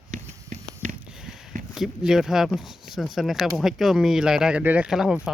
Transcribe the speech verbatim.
คลิปเรียวไทม์สั้นๆนะครับผมให้โจ้มีรายได้กันด้วยนะครับผม